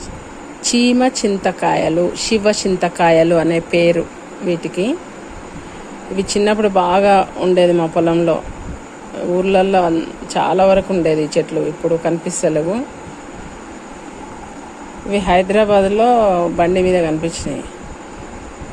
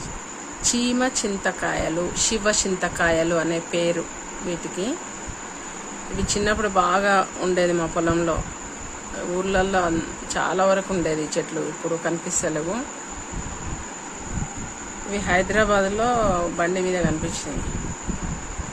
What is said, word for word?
చీమ చింతకాయలు, శివ చింతకాయలు అనే పేరు వీటికి. ఇవి చిన్నప్పుడు బాగా ఉండేది మా పొలంలో, ఊర్లలో చాలా వరకు ఉండేది చెట్లు, ఇప్పుడు కనిపిస్తలేవు. ఇవి హైదరాబాద్లో బండి మీద కనిపించినాయి.